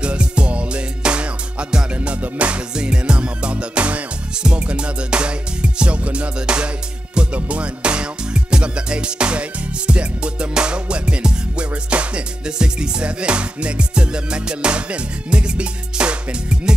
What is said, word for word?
niggas falling down. I got another magazine and I'm about to clown. Smoke another day, choke another day. Put the blunt down, pick up the H K. Step with the murder weapon, where it's kept in the sixty-seven, next to the Mac eleven. Niggas be trippin'.